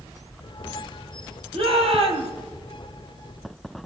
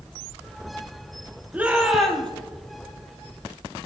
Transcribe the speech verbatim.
(no speech)